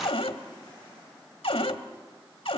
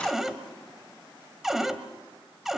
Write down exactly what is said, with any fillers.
(no speech)